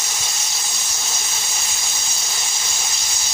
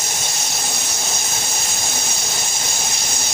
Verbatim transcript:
(no speech)